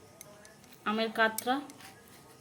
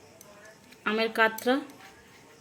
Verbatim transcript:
আমের কাতরা,